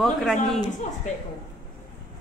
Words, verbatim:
Oh, keranji.